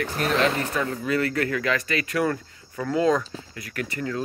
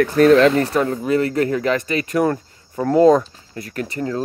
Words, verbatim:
Cleanup. Everything starting to look really good here, guys. Stay tuned for more as you continue to